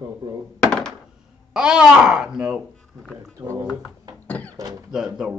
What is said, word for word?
So roll. Ah, no. Okay. Oh. The the